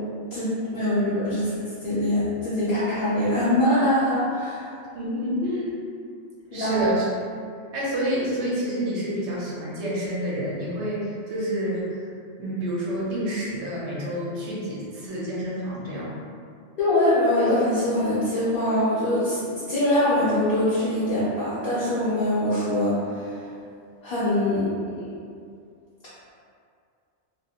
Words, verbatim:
真没有语文，就是自己练，自己卡卡练的很慢。是的，然后是的。哎，所以所以其实你是比较喜欢健身的人，你会就是嗯，比如说定时的每周去几次健身房这样吗？因为我也没有一个很喜欢的计划，我就尽尽量每周多去一点吧，但是我没有说很